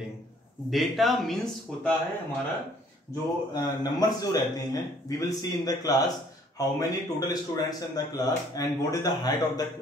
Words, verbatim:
data means होता है हमारा जो नंबर्स uh, जो रहते हैं, we will see in the class how many total students in the class and what is the height of the